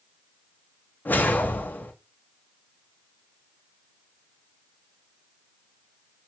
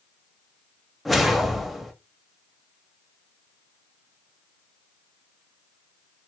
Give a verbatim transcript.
(no speech)